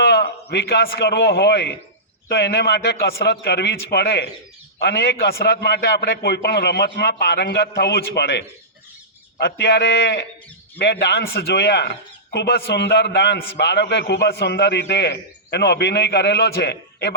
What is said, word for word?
વિકાસ કરવો હોય તો એને માટે કસરત કરવી જ પડે અને એ કસરત માટે આપણે કોઈ પણ રમતમાં પારંગત થવું જ પડે. અત્યારે બે ડાન્સ જોયા, ખૂબ જ સુંદર ડાન્સ, બાળકોએ ખૂબ જ સુંદર રીતે એનો અભિનય કરેલો છે. એ